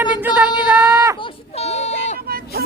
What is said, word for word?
민주당입니다.